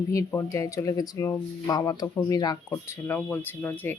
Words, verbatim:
ভিড় পর্যায়ে চলে গেছিলো। বাবা তো খুবই রাগ করছিল, বলছিল যে